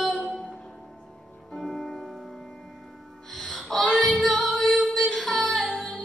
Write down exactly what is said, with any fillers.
Only know